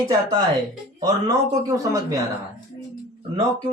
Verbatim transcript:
चाहता है और नौ को क्यों समझ में आ रहा है? नौ क्यों